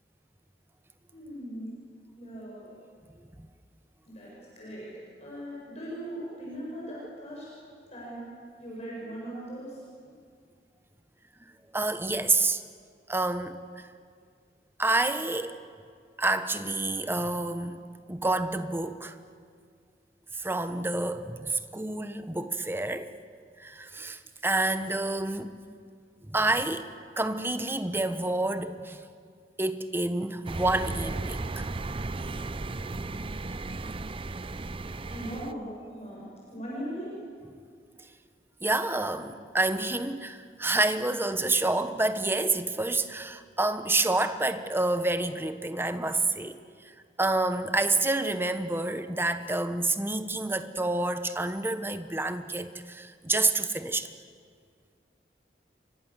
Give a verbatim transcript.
That's great. And do you remember the first time you read one of those? Uh, yes. Um, I actually um, got the book from the school book fair, and um, I completely devoured it in one evening. Wow, um, one evening? Yeah, I mean, I was also shocked, but yes, it was um, short but uh, very gripping, I must say. Um, I still remember that um, sneaking a torch under my blanket just to finish it.